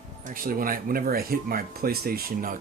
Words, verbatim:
Actually, when I, whenever I hit my PlayStation uh,